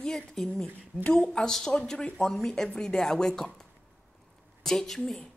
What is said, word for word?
Create in me. Do a surgery on me every day I wake up. Teach me